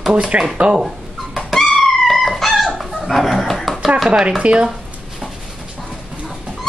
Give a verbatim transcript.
Go, Stripe, go. Talk about it, Teal.